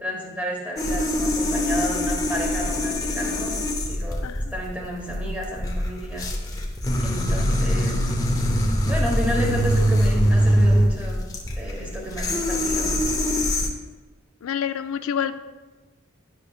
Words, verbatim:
transitar esta vida como acompañada de una pareja romántica, ¿no? Digo, también tengo a mis amigas, a mi familia. Entonces, bueno, al final de cuentas creo que me ha servido mucho eh, esto que me ha compartido. Me alegra mucho, igual